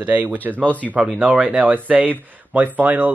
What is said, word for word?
today, which as most of you probably know right now, I save my final